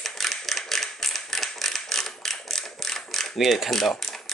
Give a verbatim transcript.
你也看到。